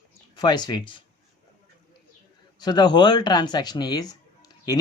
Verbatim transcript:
five sweets. So the whole transaction is